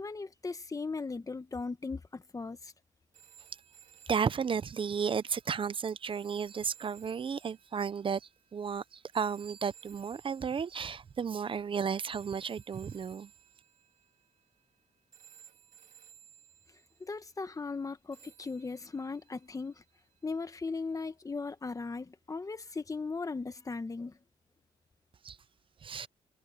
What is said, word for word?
even if they seem a little daunting at first. Definitely, it's a constant journey of discovery. I find that one, um, that the more I learn, the more I realize how much I don't know. That's the hallmark of a curious mind, I think. Never feeling like you are arrived, always seeking more understanding.